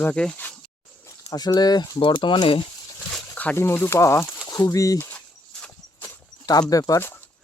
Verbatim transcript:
থাকে। আসলে বর্তমানে খাঁটি মধু পাওয়া খুবই টাফ ব্যাপার।